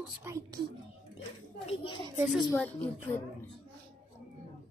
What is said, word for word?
Spiky. This is what you put